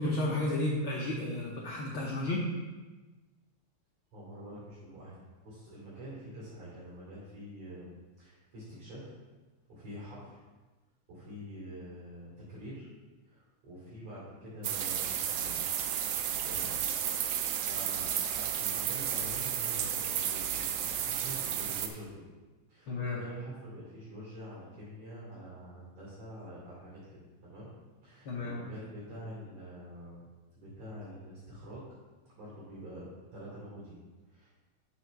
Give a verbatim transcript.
بسبب حاجه زي دي بتبقى جي... بتبقى حد بتاع جيولوجي؟ هو خلي بالك مش بيبقوا واحد. بص، المكان فيه كذا حاجة يعني. المكان فيه فيه استكشاف، وفيه حفر، وفيه آه، تكرير، وفيه بعد كده تصميم. تمام. فالمكان الأولاني هو الجيولوجي. التصميم بيبقى جيولوجيا وكده. تمام. مكان الحفر بيبقى فيه جيولوجيا، على كيمياء، على هندسة، على على حاجات كده. تمام. تمام. المجال بتاع ال بتاع الاستخراج برضو بيبقى ثلاثة موجودين.